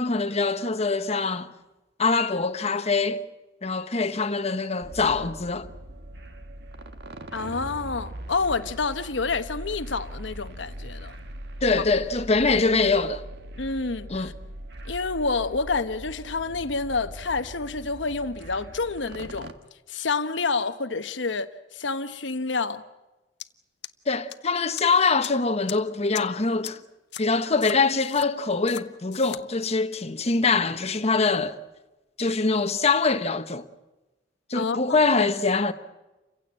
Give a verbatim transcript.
可能比较有特色的像阿拉伯咖啡，然后配他们的那个枣子。哦哦，我知道，就是有点像蜜枣的那种感觉的。对对，就北美这边也有的。嗯嗯，因为我我感觉就是他们那边的菜是不是就会用比较重的那种香料或者是香薰料？对，他们的香料是和我们都不一样，很有比较特别，但其实它的口味不重，就其实挺清淡的，只是它的就是那种香味比较重，就不会很咸很。